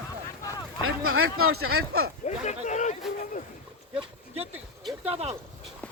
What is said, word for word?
Kaçma, kaçma, kaçma. Gittik, gittik, gittik.